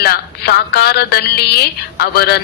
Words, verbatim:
ಸಾಕಾರದಲ್ಲಿಯೇ ಅವರ